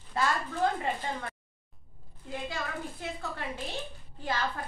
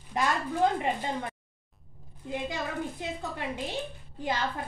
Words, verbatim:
Dark blue and red అన్నమాట. ఇదైతే ఎవరో మిస్ చేసుకోకండి ఈ ఆఫర్.